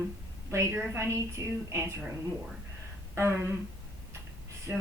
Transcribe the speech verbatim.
later if I need to, answer more. Um,